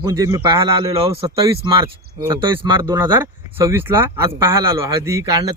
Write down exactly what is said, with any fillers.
म्हणजे मी पाहायला आलेलो आहोत सत्तावीस मार्च सत्तावीस मार्च दोन हजार सव्वीस ला आज पाहायला आलो. हळदी काढण्यात